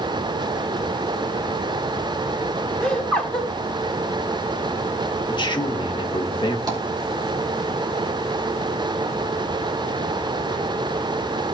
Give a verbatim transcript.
But surely they were very